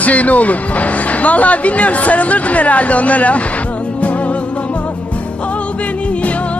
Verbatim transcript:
şey ne olur? Vallahi bilmiyorum, sarılırdım herhalde onlara. Ağlama, al beni ya.